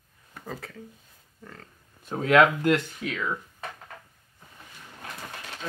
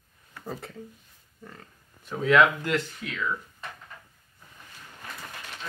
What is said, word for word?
Okay, so we have this here.